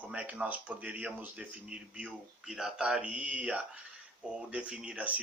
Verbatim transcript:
como é que nós poderíamos definir biopirataria, ou definir a